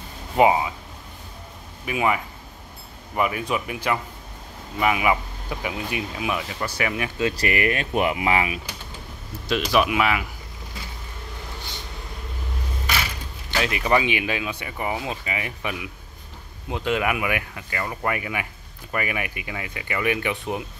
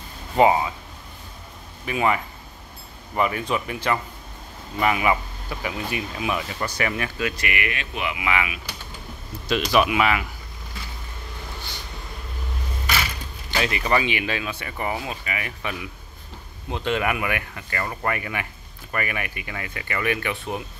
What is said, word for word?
vỏ bên ngoài vào đến ruột bên trong, màng lọc tất cả nguyên zin. Em mở cho các xem nhé. Cơ chế của màng, tự dọn màng. Đây thì các bác nhìn đây, nó sẽ có một cái phần motor đã ăn vào đây, kéo nó quay cái này, quay cái này thì cái này sẽ kéo lên kéo xuống.